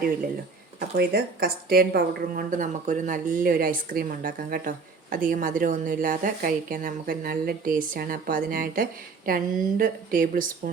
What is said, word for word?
കാര്യമില്ലല്ലോ. അപ്പോൾ ഇത് കസ്റ്റേർഡ് പൗഡറും കൊണ്ട് നമുക്കൊരു നല്ലൊരു ഐസ്ക്രീം ഉണ്ടാക്കാം കേട്ടോ. അധികം മധുരമൊന്നുമില്ലാതെ കഴിക്കാൻ നമുക്ക് നല്ല ടേസ്റ്റാണ്. അപ്പോൾ അതിനായിട്ട് രണ്ട് ടേബിൾ സ്പൂൺ